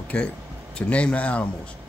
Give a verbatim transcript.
Okay, to name the animals.